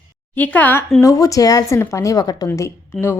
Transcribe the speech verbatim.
ఇక నువ్వు చేయాల్సిన పని ఒకటి ఉంది. నువ్వు